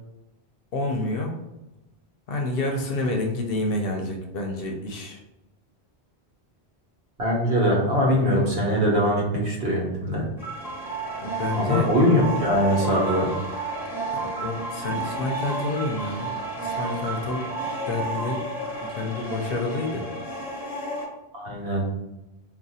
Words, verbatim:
Olmuyor. Hani yarısını verin gideyime gelecek bence iş. Bence de ama bilmiyorum seneye de devam etmek istiyor yönetimde. Ama Bence oyun yok yani hesabı da. ya o sen İsmail Kartal'ı bilmiyor musun? İsmail Kartal derbide kendi başarılıydı. Aynen.